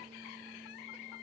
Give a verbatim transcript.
(no speech)